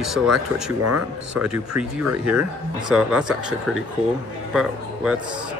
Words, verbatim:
You select what you want. So I do preview right here. So that's actually pretty cool. But let's